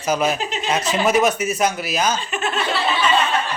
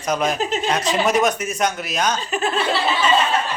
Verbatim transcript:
चालू आहे ऍक्शन मध्ये बसते ती सांगली. हा